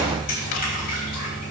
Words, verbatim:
(no speech)